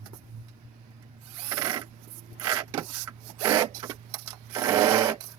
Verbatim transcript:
(no speech)